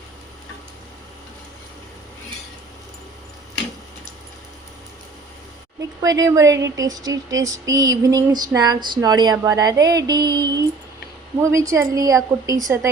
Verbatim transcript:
দেখতে আমার ready tasty টেस्टी evening snacks नड़िया बरा रेडी। ମୁଁ ବି ଚାଲିଲି ଆକୁ ଟି ସହିତ